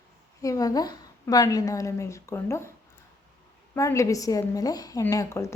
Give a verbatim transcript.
ಇವಾಗ ಬಾಣಲಿನ ಒಲೆ ಮೇಲೆ ಇಟ್ಕೊಂಡು ಬಾಣಲಿ ಬಿಸಿ ಆದಮೇಲೆ ಎಣ್ಣೆ ಹಾಕ್ಕೊಳ್ತಾ